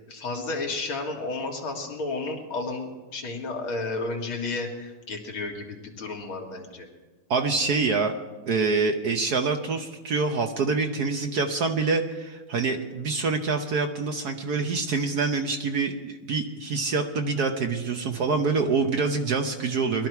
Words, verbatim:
Fazla eşyanın olması aslında onun alım şeyini e, önceliğe getiriyor gibi bir durum var bence. Abi şey ya e, eşyalar toz tutuyor. Haftada bir temizlik yapsam bile hani bir sonraki hafta yaptığında sanki böyle hiç temizlenmemiş gibi bir hissiyatla bir daha temizliyorsun falan. Böyle o birazcık can sıkıcı oluyor.